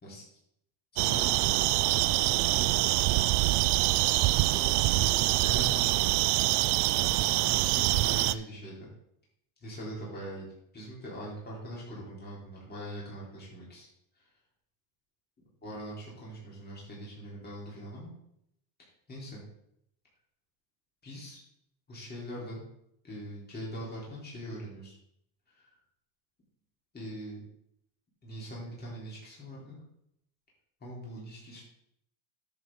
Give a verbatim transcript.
Aynı şeydi. Lisede de bayağı iyiydi. Bizim de ar- arkadaş grubumdu ha bunlar. Bayağı yakın arkadaşım bu ikisi. Bu aralar çok konuşmuyoruz. Üniversiteye geçince bir dağıldı falan ama. Neyse. Biz bu şeylerden, e, Geydarlardan şeyi öğreniyoruz. E, Nisa'nın bir tane ilişkisi vardı. Ama bu ilişkisi